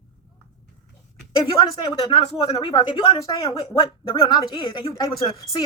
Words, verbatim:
If you understand what the Nine of Swords and the Reverse, if you understand what, what the real knowledge is, and you're able to see